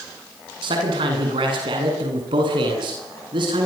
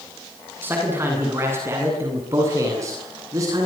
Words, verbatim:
Second time he grasped at it and with both hands. This time